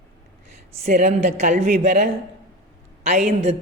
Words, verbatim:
சிறந்த கல்வி பெற ஐந்து